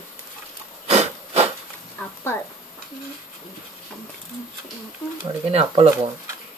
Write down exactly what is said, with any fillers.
Apple. What can apple upon?